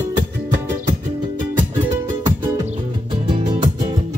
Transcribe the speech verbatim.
(no speech)